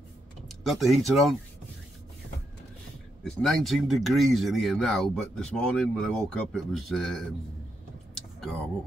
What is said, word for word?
Got the heater on. It's nineteen degrees in here now, but this morning when I woke up it was, uh, God, what